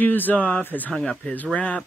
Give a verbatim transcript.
shoes off, has hung up his wrap.